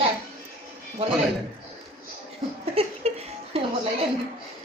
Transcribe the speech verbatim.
ଭଲ ଲାଗିଲାନି ଭଲ ଲାଗିଲାନି